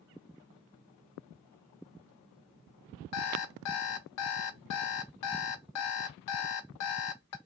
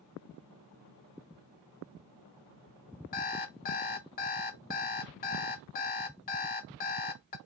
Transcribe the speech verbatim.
(no speech)